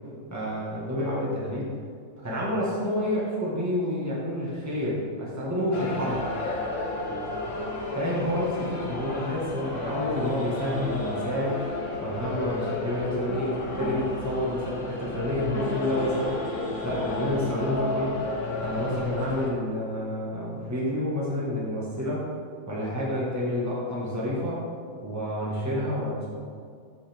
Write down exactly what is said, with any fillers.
فالنوبي عمل الديناميت، فكان عامله على اساس ان هو يحفر بيه ويعملوا الخير، فاستخدموه في الحرب. فاهم؟ هو نفس الفكره، هو الناس بيعرفوا ان هو بيساهم بيساعد، فالنهارده بيستخدموا مثلا ايه، تبتدي تتصور مثلا الحته الفلانيه بنص مثلا، لا خلينا نستخدمها ايه، انا مثلا اعمل آه، فيديو مثلا للممثله ولا حاجه تعمل لقطه مش ظريفه وانشرها ولا